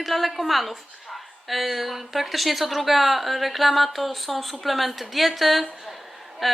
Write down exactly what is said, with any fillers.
Dla lekomanów. Praktycznie co druga reklama to są suplementy diety,